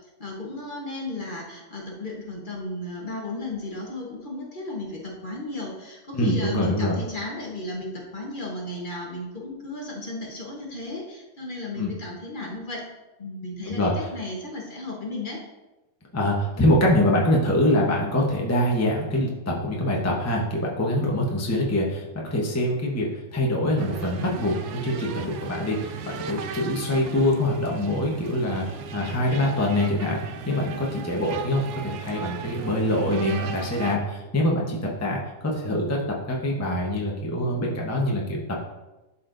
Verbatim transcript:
Ờ, cũng, ơ, nên là, ờ, tập luyện khoảng tầm, ờ, ba bốn lần gì đó thôi, cũng không nhất thiết là mình phải tập quá nhiều. Có khi Ừm, đúng là rồi, mình đúng cảm rồi. thấy chán tại vì là mình tập quá nhiều mà ngày nào mình cũng cứ dậm chân tại chỗ như thế, cho nên là mình mới Ừm. cảm thấy nản như vậy. Ừm, mình thấy Đúng là cái rồi. cách này chắc là sẽ hợp với mình đấy. À, thêm một cách nữa mà bạn có nên thử là bạn có thể đa dạng cái lịch tập cũng như cái bài tập ha, kiểu, bạn cố gắng đổi mới thường xuyên á kìa. Bạn có thể xem cái việc thay đổi là một phần bắt buộc trong cái chương trình tập luyện của bạn đi. Bạn có thể thử xoay tua cái hoạt động mỗi, kiểu là, à, hai đến ba tuần nè chẳng hạn. Nếu bạn có chỉ chạy bộ thôi, đúng hông? Có thể thay bằng cái bơi lội nè, hoặc đạp xe đạp. Nếu mà bạn chỉ tập tạ, có thể thử kết tập các cái bài như là, kiểu, ơ bên cạnh đó như là, kiểu, tập